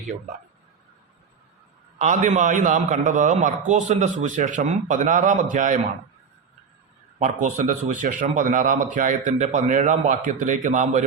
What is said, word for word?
ഉണ്ടായി. ആദ്യമായി നാം കണ്ടത് മർക്കോസിന്റെ സുവിശേഷം പതിനാറാം അധ്യായമാണ്. മർക്കോസിന്റെ സുവിശേഷം പതിനാറാം അധ്യായത്തിന്റെ പതിനേഴാം വാക്യത്തിലേക്ക് നാം വരും